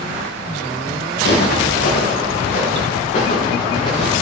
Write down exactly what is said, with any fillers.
(no speech)